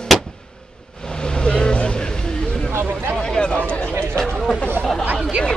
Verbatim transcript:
I can give you